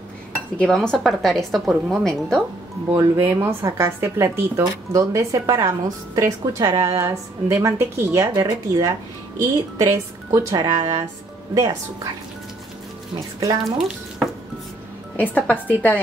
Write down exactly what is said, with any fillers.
Así que vamos a apartar esto por un momento. Volvemos acá a este platito donde separamos tres cucharadas de mantequilla derretida y tres cucharadas de azúcar. Mezclamos. Esta pastita de